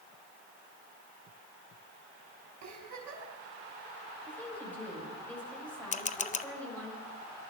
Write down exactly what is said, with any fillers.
I think you do. Is to decide just for anyone